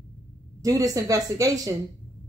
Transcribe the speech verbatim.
do this investigation